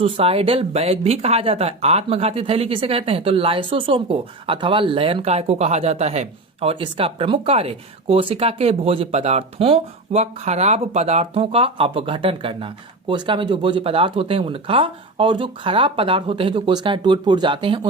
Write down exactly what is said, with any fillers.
Suicidal bag भी कहा जाता है। आत्मघाती थैली किसे कहते हैं? तो लाइसोसोम को अथवा लयन काय को कहा जाता है। और इसका प्रमुख कार्य कोशिका के भोज्य पदार्थों व खराब पदार्थों का अपघटन करना। कोशिका में जो भोज्य पदार्थ होते हैं उनका और जो खराब पदार्थ होते हैं जो कोशिकाएं टूट फूट जाते हैं